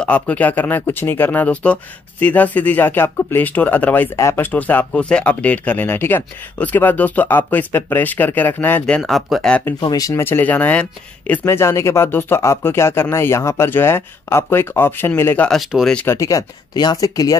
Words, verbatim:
तो आपको क्या करना है, कुछ नहीं करना है दोस्तों, सीधा सीधी जाके आपको play store otherwise app store से आपको उसे अपडेट कर लेना है, ठीक है। उसके बाद दोस्तों आपको इस पे प्रेस करके रखना है, देन आपको ऐप इन्फॉर्मेशन में चले जाना है। इसमें जाने के बाद दोस्तों आपको क्या करना है, यहाँ पर जो है आपको एक ऑप्शन मिलेगा स्टोरेज का, ठीक है। तो यहाँ से क्लियर